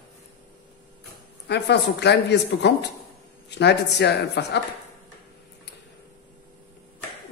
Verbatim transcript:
Einfach so klein, wie es bekommt. Schneidet es ja einfach ab.